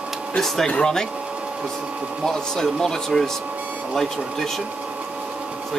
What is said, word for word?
This thing running, because the, the, say the monitor is a later edition. So